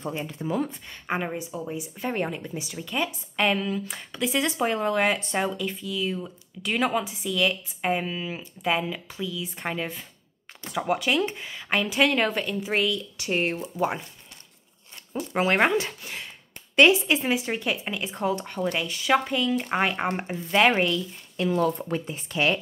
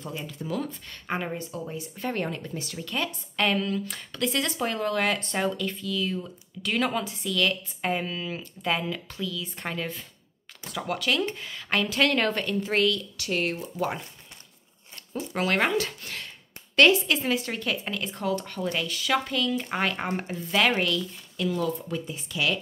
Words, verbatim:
before the end of the month. Anna is always very on it with mystery kits. Um, but this is a spoiler alert, so if you do not want to see it, um, then please kind of stop watching. I am turning over in three, two, one. Ooh, wrong way around. This is the mystery kit and it is called Holiday Shopping. I am very in love with this kit.